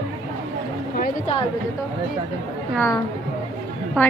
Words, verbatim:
तो चार बजे तो हाँ